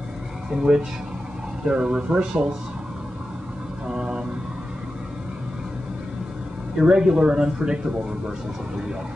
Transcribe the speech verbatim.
in which there are reversals, um, irregular and unpredictable reversals of the wheel.